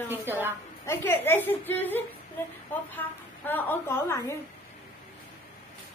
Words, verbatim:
食咗啦。你嘅你食住先，我拍誒我講埋先。